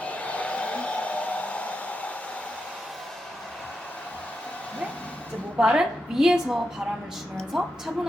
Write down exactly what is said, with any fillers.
네? 이제 모발은 위에서 바람을 주면서 차분하게